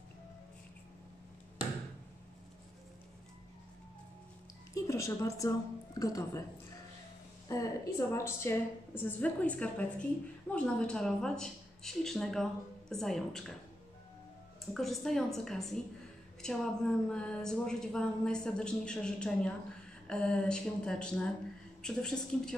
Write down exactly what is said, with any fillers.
I proszę bardzo, gotowy. I zobaczcie, ze zwykłej skarpetki można wyczarować ślicznego zajączka. Korzystając z okazji, chciałabym złożyć Wam najserdeczniejsze życzenia świąteczne. Przede wszystkim chciałabym